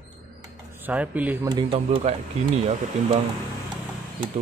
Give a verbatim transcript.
Saya pilih mending tombol kayak gini ya ketimbang itu.